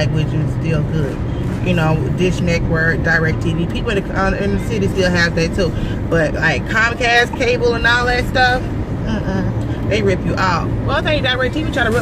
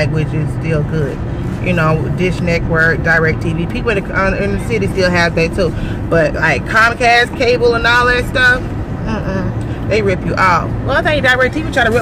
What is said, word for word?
which is still good. You know, Dish Network, DirecTV. People in the, in the city still have that too. But like Comcast cable and all that stuff, mm-mm, they rip you off. Well, I think DirecTV try to rip